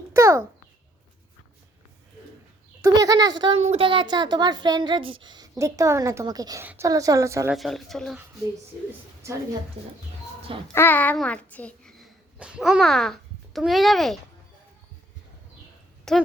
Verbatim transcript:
তো তুমি এখানে আসো, তোমার মুখ দেখা যাচ্ছে, তোমার ফ্রেন্ডরা দেখতে পাবে না তোমাকে। চলো চলো চলো চলো চলো। হ্যাঁ মারছে। ও মা তুমিও যাবে?